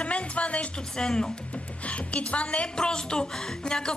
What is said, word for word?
За мен това е нещо ценно. И това не е просто някакъв